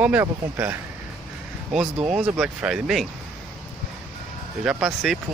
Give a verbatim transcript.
Qual o melhor para comprar? onze do onze ou Black Friday? Bem, eu já passei por